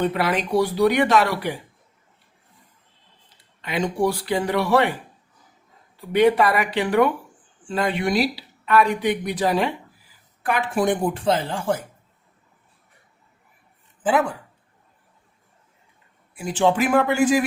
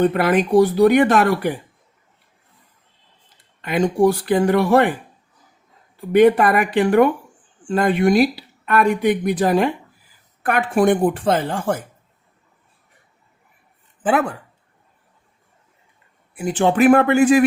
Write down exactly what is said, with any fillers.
કોઈ પ્રાણી કોષ દોરીએ ધારો કે એનું કોષ કેન્દ્ર હોય તો બે તારા કેન્દ્રોના યુનિટ આ રીતે એકબીજાને કાટખૂણે ગોઠવાયેલા હોય, બરાબર. એની ચોપડીમાં આપેલી જે